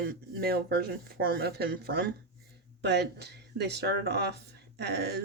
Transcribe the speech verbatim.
male version form of him from. But they started off as